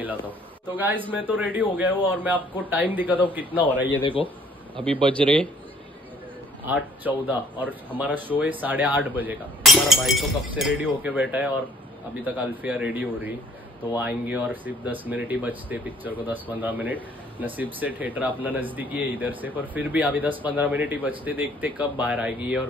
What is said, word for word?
तो तो गाइस मैं तो रेडी हो गया हूँ और मैं आपको टाइम दिखाता हूँ कितना हो रहा है। ये देखो अभी बज रहे आठ चौदह और हमारा शो है साढ़े आठ बजे का। हमारा भाई तो कब से रेडी होके बैठा है और अभी तक अल्फिया रेडी हो रही, तो वो आएंगे और सिर्फ दस मिनट ही बचते पिक्चर को, दस पंद्रह मिनट। नसीब से थिएटर अपना नजदीकी है इधर से, पर फिर भी अभी दस पंद्रह मिनट ही बचते, देखते कब बाहर आएगी और